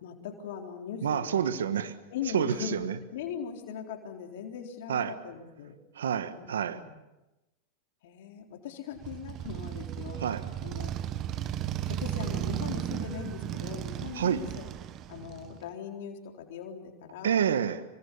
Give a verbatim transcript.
全くあのニュースまあそうですよね。そうですよね。目にもしてなかったんで全然知らなはい。かったです。はい、はい。へえ、私が気になったのはですね、はい。あの、私あの日本に住んでないんですけど、はい。ニュース、あの ライン ニュースとかで読んでたら、ええ